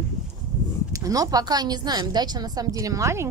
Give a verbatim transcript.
Но пока не знаем. Дача на самом деле маленькая.